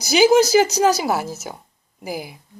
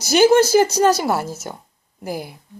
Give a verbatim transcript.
지혜곤 씨가 친하신 거 아니죠? 네.